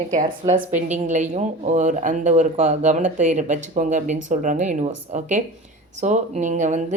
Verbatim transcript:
கேர்ஃபுல்லாக ஸ்பெண்டிங்லையும் ஒரு அந்த ஒரு கவனத்தை வச்சுக்கோங்க அப்படின்னு சொல்கிறாங்க யூனிவர்ஸ். ஓகே, ஸோ நீங்கள் வந்து